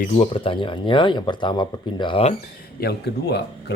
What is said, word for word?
Dua pertanyaannya, yang pertama perpindahan, yang kedua